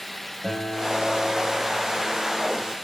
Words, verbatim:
(no speech)